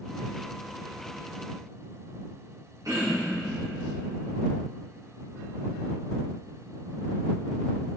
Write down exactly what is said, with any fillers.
(no speech)